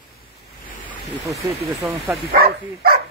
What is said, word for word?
i fossetti che sono stati chiusi